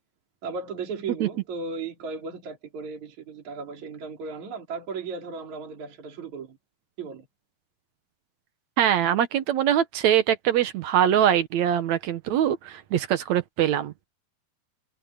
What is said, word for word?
আবার তো দেশে ফিরবো। তো এই কয়েক বছর চাকরি করে বেশ কিছু টাকা-পয়সা ইনকাম করে আনলাম। তারপরে গিয়ে ধরো আমরা আমাদের ব্যবসাটা শুরু করলাম। কি বলো? হ্যাঁ, আমার কিন্তু মনে হচ্ছে এটা একটা বেশ ভালো আইডিয়া আমরা কিন্তু ডিসকাস করে পেলাম।